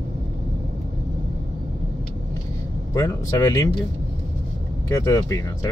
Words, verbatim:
Bueno, se ve limpio. ¿Qué ustedes opinan?